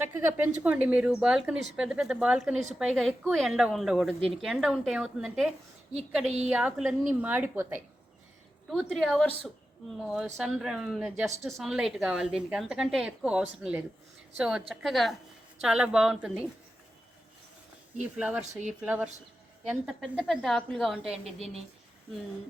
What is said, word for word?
చక్కగా పెంచుకోండి మీరు. బాల్కనీస్ పెద్ద పెద్ద బాల్కనీస్, పైగా ఎక్కువ ఎండ ఉండకూడదు దీనికి. ఎండ ఉంటే ఏమవుతుందంటే ఇక్కడ ఈ ఆకులన్నీ మాడిపోతాయి. Two three hours sun just sunlight కావాలి దీనికి, అంతకంటే ఎక్కువ అవసరం లేదు. సో చక్కగా చాలా బాగుంటుంది. ఈ ఫ్లవర్స్ ఈ ఫ్లవర్స్ ఎంత పెద్ద పెద్ద ఆకులుగా ఉంటాయండి. దీన్ని